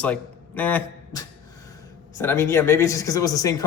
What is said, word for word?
like, eh. So, I mean, yeah, maybe it's just because it was the same